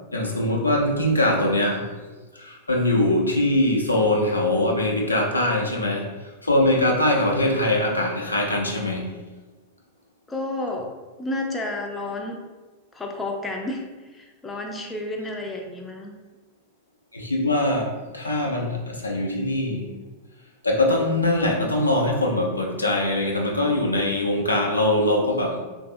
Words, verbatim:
อย่างสมมุติว่ากิ้งก่าตัวเนี้ยมันอยู่ที่โซนแถวอเมริกาใต้ใช่ไหมโซนอเมริกาใต้กับประเทศไทยอากาศคล้ายๆกันใช่ไหมก็น่าจะร้อนพอๆกันร้อนชื้นอะไรอย่างนี้มั้งคิดว่าถ้ามันอาศัยอยู่ที่นี่แต่ก็ต้องนั่นแหละก็ต้องรอให้คนแบบเปิดใจอะไรเงี้ยแต่มันก็อยู่ในวงการเราเราก็แบบ